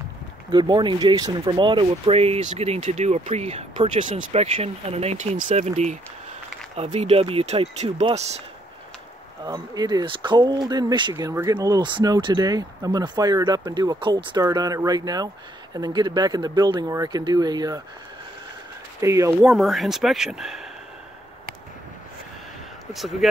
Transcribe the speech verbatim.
Good morning, Jason from Ottawa Praise, getting to do a pre-purchase inspection on a nineteen seventy uh, V W Type two bus. Um, it is cold in Michigan. We're getting a little snow today. I'm going to fire it up and do a cold start on it right now, and then get it back in the building where I can do a, uh, a, a warmer inspection. Looks like we got